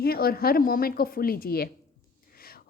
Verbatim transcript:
हैं और हर मोमेंट को फुली जिए।